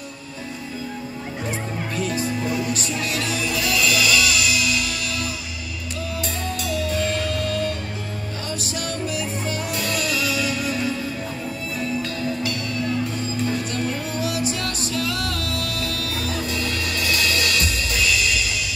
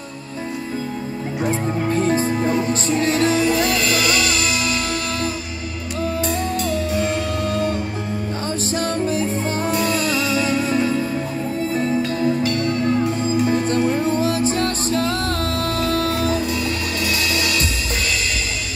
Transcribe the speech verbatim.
Rest in peace.